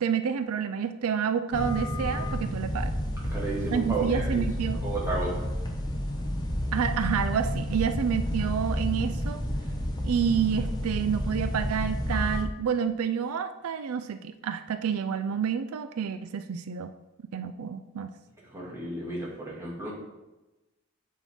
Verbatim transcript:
te metes en problemas. Ellos te van a buscar donde sea para que tú le pagues. Entonces ella se metió... Ajá, ajá, algo así. Ella se metió en eso y este, no podía pagar y tal. Bueno, empeñó hasta yo no sé qué, hasta que llegó el momento que se suicidó, que no pudo más. Qué horrible. Mira, por ejemplo,